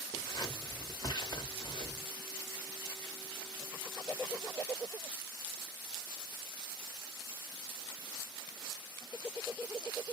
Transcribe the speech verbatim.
(no speech)